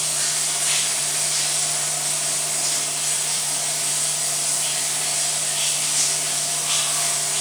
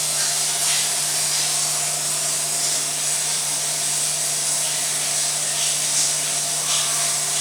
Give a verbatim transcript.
(no speech)